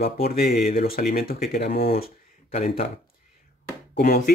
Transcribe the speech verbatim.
vapor de, de los alimentos que queramos calentar. Como os digo,